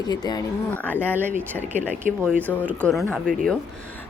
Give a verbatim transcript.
घेते आणि मग आल्या आल्या विचार केला की व्हॉइस ओव्हर करून हा व्हिडिओ